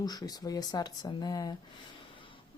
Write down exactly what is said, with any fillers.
душу і своє серце не